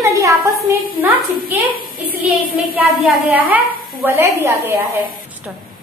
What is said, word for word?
नदी आपस में ना चिपके इसलिए इसमें क्या दिया गया है, वलय दिया गया है।